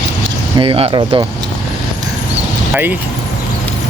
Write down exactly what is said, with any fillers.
ngayong araw to ay